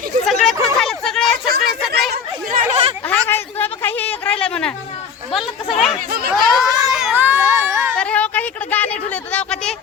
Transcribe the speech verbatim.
सगळे खुश झाले, सगळे सगळे सगळे हाय हाय काही एक राहिलाय म्हणा. बोलत का सगळे? तर हे काही इकडे गाणे ठुले तर ते